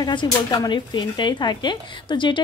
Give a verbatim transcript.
কাছে বলতে আমার এই ফ্রেন্ডটাই থাকে। তো যেটা